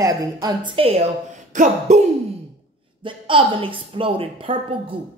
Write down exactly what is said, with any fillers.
having until kaboom, the oven exploded purple goop.